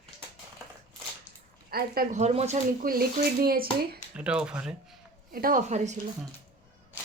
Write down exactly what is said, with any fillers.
আর একটা ঘর মোছা লিকুইড লিকুইড নিয়েছি, এটাও অফারে, এটাও অফারে ছিল।